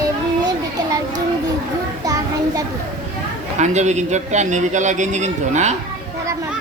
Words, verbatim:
এমনি বিকেলার গেঞ্জি জুতা হাঞ্জাবি হাঞ্জাবি কিনছো একটা নেভি কালার গেঞ্জি কিনছো না